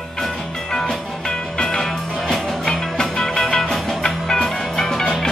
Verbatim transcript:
(no speech)